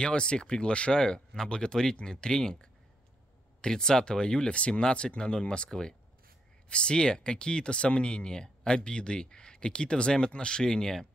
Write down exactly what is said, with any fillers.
Я вас всех приглашаю на благотворительный тренинг тридцатого июля в семнадцать ноль ноль Москвы. Все какие-то сомнения, обиды, какие-то взаимоотношения,